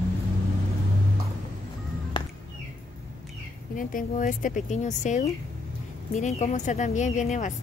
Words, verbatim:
Miren, tengo este pequeño cedo. Miren cómo está también, viene bastante.